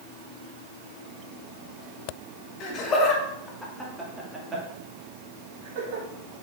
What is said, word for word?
(no speech)